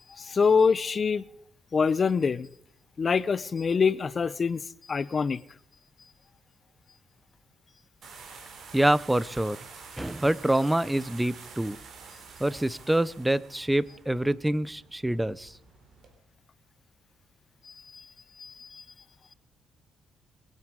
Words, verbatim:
So she poisoned them, like a smelling assassin's iconic. Yeah, for sure. Her trauma is deep too. Her sister's death shaped everything sh- she does.